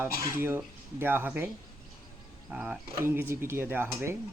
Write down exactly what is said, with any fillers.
Video দেওয়া হবে, ইংরেজি ভিডিও দেওয়া হবে।